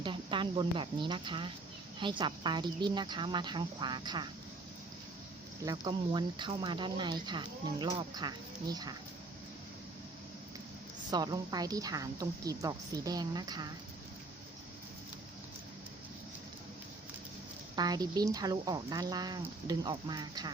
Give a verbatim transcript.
ด้านบนแบบนี้นะคะให้จับปลายริบบิ้นนะคะมาทางขวาค่ะแล้วก็ม้วนเข้ามาด้านในค่ะหนึ่งรอบค่ะนี่ค่ะสอดลงไปที่ฐานตรงกลีบดอกสีแดงนะคะปลายริบบิ้นทะลุออกด้านล่างดึงออกมาค่ะ